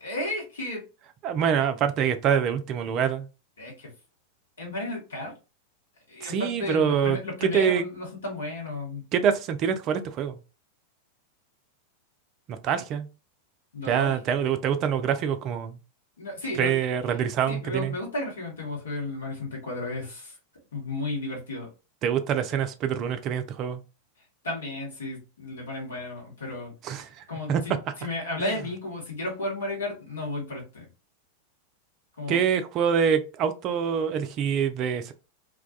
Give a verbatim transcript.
Es que, Bueno, aparte de que está desde último lugar. es que en Mario Kart, y Sí, aparte los, pero primer- los ¿qué primeros te, no son tan buenos. qué te hace sentir jugar este juego? Nostalgia. ¿Te, No, da- te, te gustan los gráficos como no, sí, lo- pre-renderizados sí, que me, me tiene? gusta gráficamente como se ve el Mario sesenta y cuatro, es muy divertido. ¿Te gusta la escena speedrunner que tiene este juego? También, sí, le ponen bueno, pero como si, si me habláis a mí, como si quiero jugar Mario Kart, no voy por este. Como ¿Qué juego de auto elegí de ese?